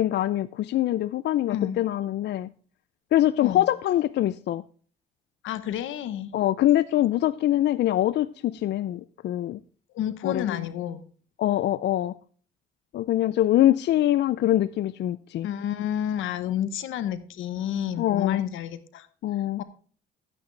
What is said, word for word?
인가 아니면 구십 년대 후반인가 그때 응. 나왔는데 그래서 좀 어. 허접한 게 좀 있어. 아, 그래? 어, 근데 좀 무섭기는 해. 그냥 어두침침해. 그 공포는 뭐래. 아니고. 어, 어, 어. 어, 그냥 좀 음침한 그런 느낌이 좀 있지. 음, 아, 음침한 느낌. 뭔 어, 말인지 알겠다. 어. 어,